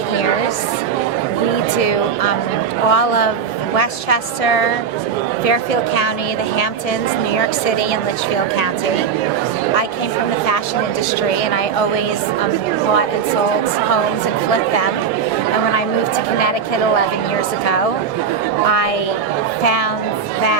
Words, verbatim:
Here's we do um, all of Westchester, Fairfield County, the Hamptons, New York City, and Litchfield County. I came from the fashion industry and I always um, bought and sold homes and flipped them. And when I moved to Connecticut eleven years ago, I found that